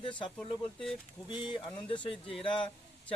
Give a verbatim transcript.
সাফল্য বলতে খুবই আনন্দের সহিত যে এরা